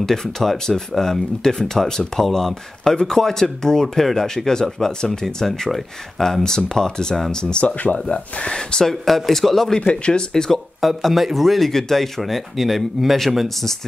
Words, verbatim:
different types of um, different types of polearm over quite a broad period. Actually, it goes up to about the seventeenth century. Um, some partisans and such like that. So uh, it's got lovely pictures. It's got a, a really good data in it. You know, measurements and statistics.